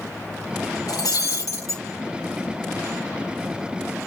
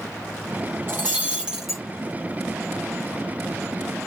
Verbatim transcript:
(no speech)